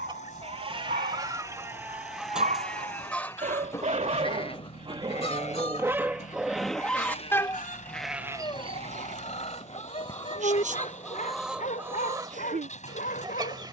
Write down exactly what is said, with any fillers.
(no speech)